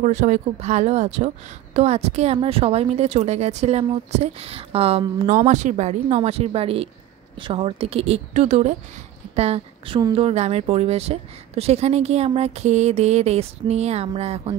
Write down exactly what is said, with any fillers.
করে সবাই খুব ভালো আছো। তো আজকে আমরা সবাই মিলে চলে গেছিলাম হচ্ছে নমাসির বাড়ি। নমাসির বাড়ি শহর থেকে একটু দূরে একটা সুন্দর গ্রামের পরিবেশে। তো সেখানে গিয়ে আমরা খেয়ে দিয়ে রেস্ট নিয়ে আমরা এখন